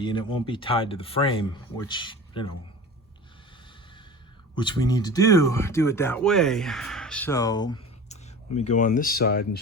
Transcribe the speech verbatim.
and it won't be tied to the frame, which, you know, which we need to do, do it that way. So let me go on this side and